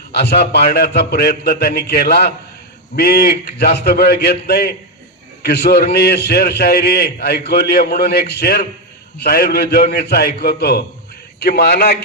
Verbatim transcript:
असा पाळण्याचा प्रयत्न त्यांनी केला। मी जास्त वेळ घेत नाही, किशोरनी शेर शायरी ऐकवली म्हणून एक शेर साहेब लुधियानीचा ऐकवतो की माना